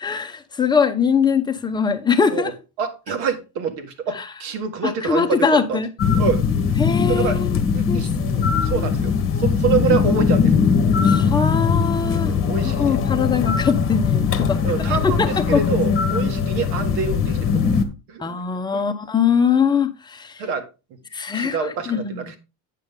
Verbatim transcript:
すごい、人間ってすごい。そう、あ、やばいと思って見る人、あ、キム配ってた、配ってたって。うん。へえ。だから、そうなんですよ。そそれぐらい覚えちゃってる。はあ。無意識に体が勝手に配ってた。多分ですけれど、無意識に安全運転してると思う。ああ。ただ、す気がおかしくなってるだけ。